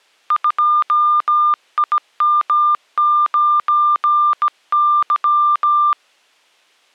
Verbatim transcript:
(no speech)